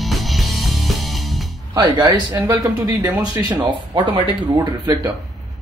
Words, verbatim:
Hi guys, and welcome to the demonstration of automatic road reflector.